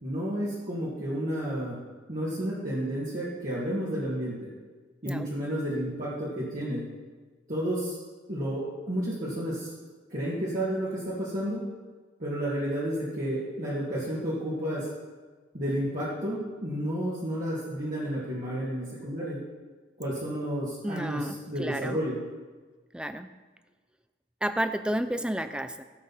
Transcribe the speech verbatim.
No es como que una no es una tendencia que hablemos del ambiente, y No. mucho menos del impacto que tiene. Todos lo muchas personas creen que saben lo que está pasando, pero la realidad es de que la educación que ocupas del impacto no no las brindan en la primaria ni en la secundaria. ¿Cuáles son los No, años de claro, desarrollo? claro. Aparte, todo empieza en la casa.